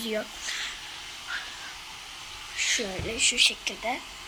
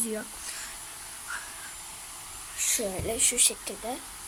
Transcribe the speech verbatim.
yazıyor. Şöyle şu şekilde.